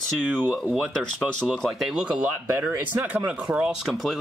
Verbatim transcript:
to what they're supposed to look like. They look a lot better. It's not coming across completely